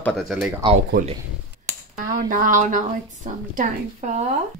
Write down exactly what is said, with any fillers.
पता चलेगा। आओ खोले। Now, now, now it's some time for